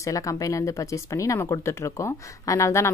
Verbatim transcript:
எல்லாம் கம்பெனில இருந்து பர்ச்சேஸ் பண்ணி நம்ம கொடுத்துட்டு இருக்கோம். அதனால தான்